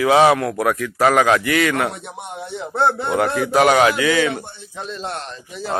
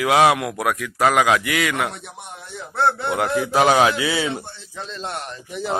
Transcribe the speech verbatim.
Y vamos, por aquí están las gallinas. Vamos a llamar a la gallina. Ven, ven, por aquí ven, está ven, la gallina. Échale la,